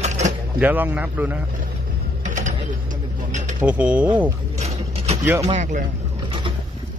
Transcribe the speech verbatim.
เดี๋ยวลองนับดูนะโอ้โหเยอะมากเลย